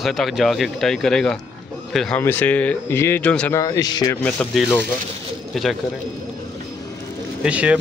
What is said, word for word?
तक जाके कटाई करेगा, फिर हम इसे ये जो है ना इस शेप में तब्दील होगा। ये चेक करें, इस शेप